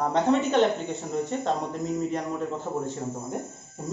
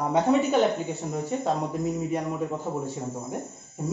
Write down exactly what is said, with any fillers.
Mathematical application রয়েছে, তার মধ্যে মিন মিডিয়ান মোডের কথা বলেছিলাম তোমাদের।